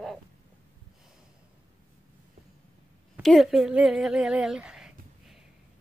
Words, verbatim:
Lihat, lihat, lihat, lihat, lihat.